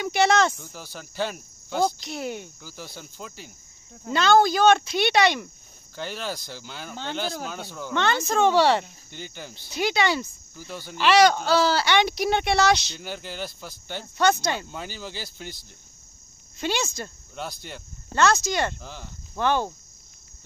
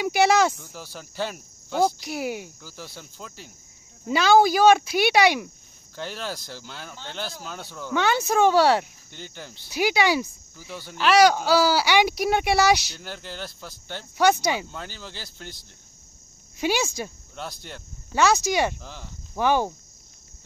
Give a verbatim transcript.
Kailas? twenty ten. First. Okay. twenty fourteen. Now you are three time. Kailas, Man Kailas Mansarovar. Mansarovar. Three times. Three times. two thousand eight. I, uh, and Kinnar Kailash? Kinnar Kailash first time. First time. Ma Mani Magesh finished. Finished? Last year. Last year? Ah. Wow.